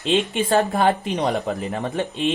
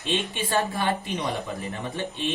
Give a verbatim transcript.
एक के साथ घात तीन वाला पद लेना, मतलब एक